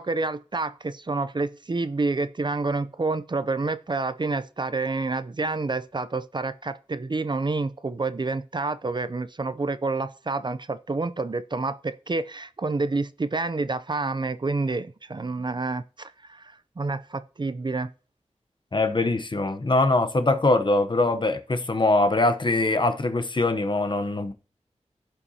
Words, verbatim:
poche realtà che sono flessibili, che ti vengono incontro. Per me poi alla fine stare in azienda è stato stare a cartellino un incubo, è diventato che mi sono pure collassata a un certo punto, ho detto ma perché con degli stipendi da fame, quindi cioè, non è, non è fattibile. È verissimo. No, no, sono d'accordo, però vabbè, questo mo apre altri- altre questioni, mo non, non-